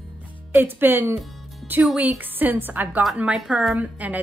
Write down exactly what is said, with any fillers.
It's been two weeks since I've gotten my perm, and it